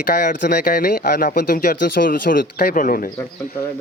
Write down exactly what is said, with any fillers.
काय अडचण आहे काय नाही, आणि आपण तुमची अडचण सोड सोडूत काही प्रॉब्लेम नाही.